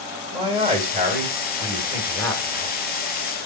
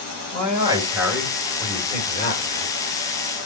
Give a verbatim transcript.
Aye, aye, Harry. What do you think of that, lad?